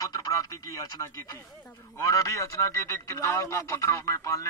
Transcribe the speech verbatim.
पुत्र प्राप्ति की याचना की थी और अभी याचना की थी कि दोनों को पुत्र रूप में पालने